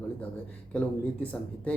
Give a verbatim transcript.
ಗಳಿದ್ದಾವೆ, ಕೆಲವು ನೀತಿ ಸಂಹಿತೆ